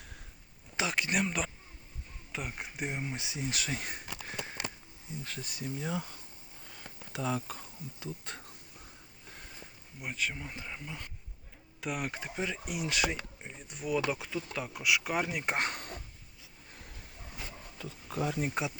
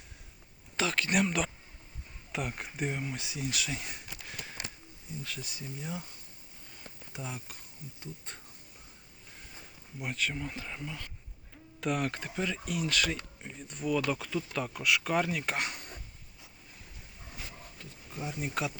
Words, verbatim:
Так, йдемо до... Так, дивимось інший. Інша сім'я. Так, тут бачимо, треба. Так, тепер інший відводок. Тут також карніка. Тут карніка